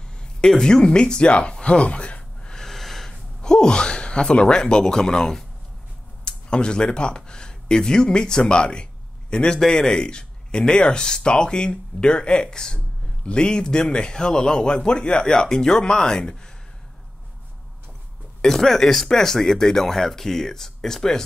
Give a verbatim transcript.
If you meet y'all, oh my God. Whew, I feel a rant bubble coming on. I'm gonna just let it pop. If you meet somebody in this day and age and they are stalking their ex, leave them the hell alone. Like, what, yeah, yeah, in your mind, especially if they don't have kids, especially